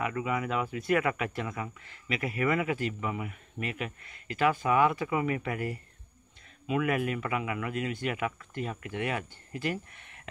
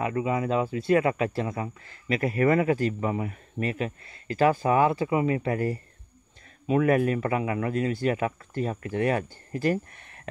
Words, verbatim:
අඩු ගානේ දවස් විසි අටක් අච්චනකම් මේක හෙවණක තිබ්බම මේක ඉතා සාර්ථකව මේ පැලේ මුල් ඇල්ලෙන් පටන් ගන්නවා දින විසි අටක් තිහක් විතර යද්දි. ඉතින්